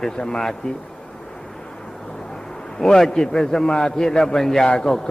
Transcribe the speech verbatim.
เป็นสมาธิเมื่อจิตเป็นสมาธิแล้วปัญญาก็